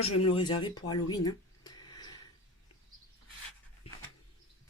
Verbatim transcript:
Je vais me le réserver pour Halloween. Hein.